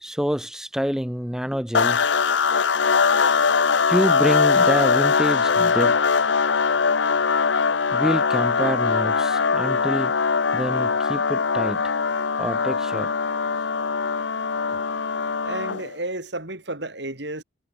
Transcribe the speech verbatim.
sourced styling nanogel tube bring the vintage depth. We'll compare notes. Until then, keep it tight or texture. And a submit for the ages.